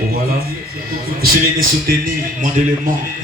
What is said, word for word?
Voilà. C'est les soutenir mon élément.